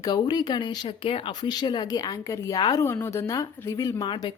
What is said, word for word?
Gauri ಗಣೇಶಕ್ಕೆ official ಆಗಿ anchor ಯಾರು ಅನ್ನೋದನ್ನ ರಿವೀಲ್ ಮಾಡಬೇಕು